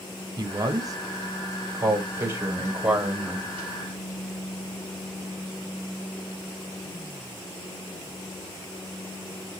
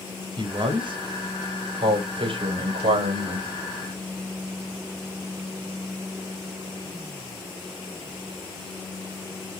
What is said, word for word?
He was? Called Fisher inquiringly.